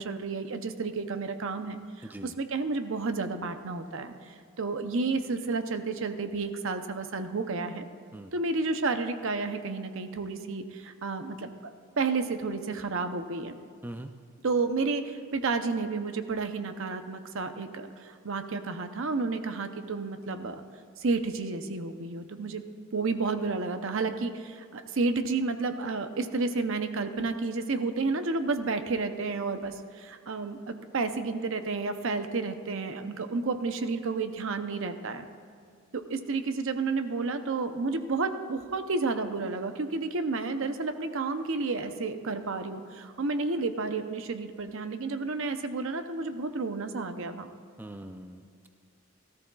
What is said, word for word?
चल रही है या जिस तरीके का मेरा काम है, जी। उसमें क्या है मुझे बहुत ज़्यादा बाँटना होता है। तो ये सिलसिला चलते-चलते भी एक साल, सवा साल हो गया है। हुँ, तो मेरी जो शारीरिक काया है कहीं न कहीं थोड़ी-सी अ, मतलब पहले से थोड़ी-सी ख़राब हो गई है। हुँ, हुँ। तो मेरे पिताजी ने भी मुझे बड़ा ही नकारात्मक सा एक वाक़या कहा था। उन्होंने कहा कि तुम मतलब अ, सेठ जी जैसी हो गई हो, तो मुझे वो भी बहुत बुरा लगा था। हालाँकि अ, सेठ जी मतलब अ, इस तरह से मैंने कल्पना की जैसे होते हैं ना जो लोग बस बैठे रहते हैं और बस अ, पैसे गिनते रहते हैं या फैलते रहते हैं, उनका उनको अपने शरीर का कोई ध्यान नहीं रहता है। तो इस तरीके से जब उन्होंने बोला तो मुझे बहुत, बहुत ही ज़्यादा बुरा लगा क्योंकि देखिए मैं दरअसल अपने काम के लिए ऐसे कर पा रही हूँ और मैं नहीं दे पा रही अपने शरीर पर ध्यान। लेकिन जब उन्होंने ऐसे बोला ना तो मुझे बहुत रोना-सा आ गया था। हुँ।